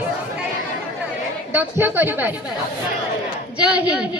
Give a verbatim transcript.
दक्ष करिबा। जय हिंद।